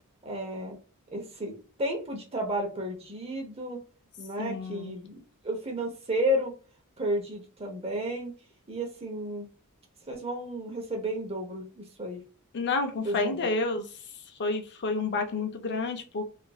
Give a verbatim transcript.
é, esse tempo de trabalho perdido, né? Sim. Que o financeiro perdido também. E assim, vocês vão receber em dobro isso aí. Não, com Deus fé em não Deus. Foi, foi um baque muito grande, por